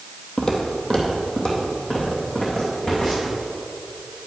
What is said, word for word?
(no speech)